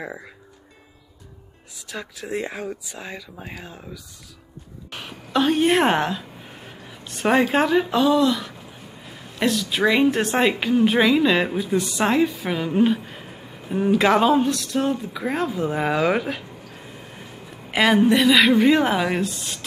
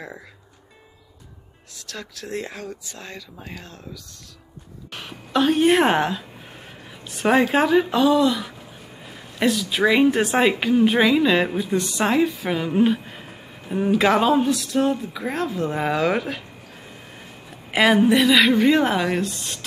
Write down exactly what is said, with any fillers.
Stuck to the outside of my house. Oh yeah, so I got it all as drained as I can drain it with the siphon and got almost all the gravel out, and then I realized